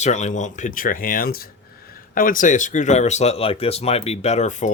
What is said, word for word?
certainly won't pinch your hands. I would say a screwdriver slot like this might be better for